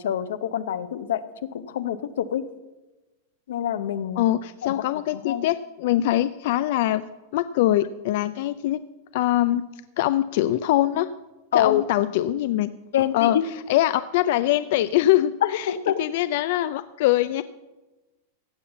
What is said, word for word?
chờ cho cô con bé tự dậy chứ cũng không hề thúc giục ấy. Nên là mình Ờ, cảm xong có một cái chi tiết mình thấy khá là mắc cười là cái chi tiết um, cái ông trưởng thôn đó, cái ông tàu trưởng gì mà ghen ờ, tị. Ấy là ông rất là ghen tị. Cái chi tiết đó rất là mắc cười nha.